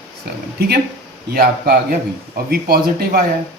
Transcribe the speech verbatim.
Seven. ठीक है, ये आपका आ गया V और V पॉजिटिव आया है